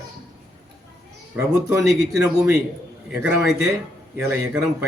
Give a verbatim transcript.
ప్రభుత్వం నీకు ఇచ్చిన భూమి ఎకరం అయితే ఇలా ఎకరం